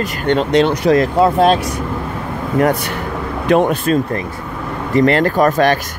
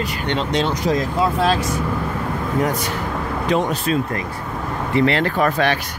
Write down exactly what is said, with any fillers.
They don't, they don't show you a Carfax. And that's, don't assume things. Demand a Carfax.